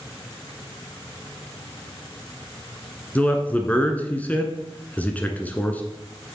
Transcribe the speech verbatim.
Still after the birds, he said, as he checked his horse.